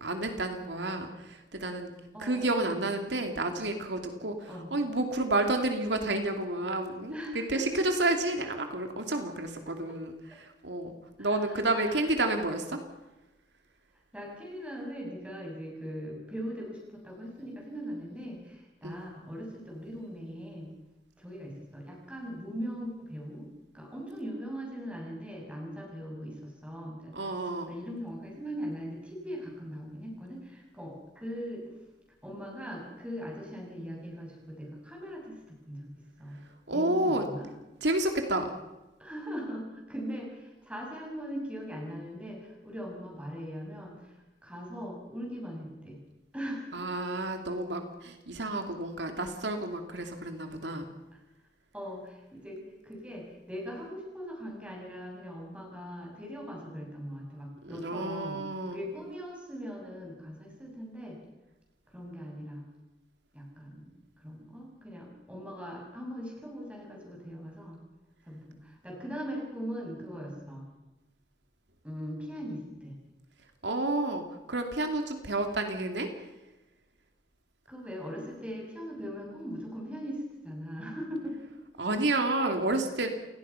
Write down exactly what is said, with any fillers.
안 됐다는 거야. 근데 나는 어. 그 기억은 안 나는데 나중에 그거 듣고 어. 아니 뭐 그런 말도 안 되는 이유가 다 있냐고 막 그때 시켜줬어야지 내가 막 엄청 막 그랬었거든. 어, 너는 그 다음에 캔디 다음에 뭐였어? 나 캔디 다음에 네가 이제 그 배우 되고 싶었다고 했으니까 생각났는데 나 응. 어렸을 때 우리 동네에 저기가 있었어. 약간 무명 배우. 그러니까 엄청 유명하지는 않은데 남자 배우 있었어. 어. 나 이름 정확하게 생각이 안 나는데 티비에 가끔 나오긴 했거든. 어, 그 엄마가 그 아저씨한테 이야기해가지고 내가 카메라 테스트 본 적이 있어. 오, 재밌었겠다. 근데 자세한 거는 기억이 안 나는데 우리 엄마 말에 의하면 가서 울기만 했대. 아, 너무 막 이상하고 뭔가 낯설고 막 그래서 그랬나 보다. 어, 이제 그게 내가 하고 싶어서 간 게 아니라 그냥 엄마가 데려가서 그랬던 것 같아. 막 너처럼 어, 그게 꿈이었으면은 가서 했을 텐데 그런 게 아니라 약간 그런 거? 그냥 엄마가 한번 시켜보자 해가지고 데려가서 나 그 다음에 꿈은 그거였어. 음, 피아니스트. 어, 그럼 피아노 좀 배웠다는 얘기네? 그 왜 어렸을 때 피아노 배우면 꼭 무조건 피아니스트잖아. 아니야, 어렸을 때